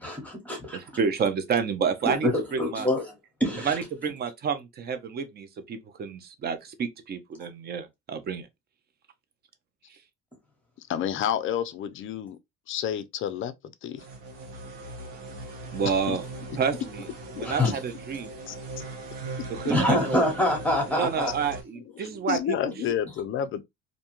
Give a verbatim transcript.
spiritual understanding. But if I need to bring my if I need to bring my tongue to heaven with me so people can like speak to people, then yeah, I'll bring it. I mean, how else would you say telepathy? Well, personally, when I had a dream, because I know, no, no, I, this is why people. Yeah, telepathy.